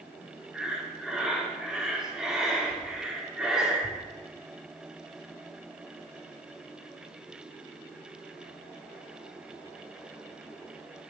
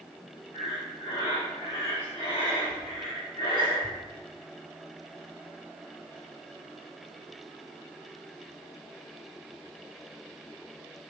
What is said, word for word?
(no speech)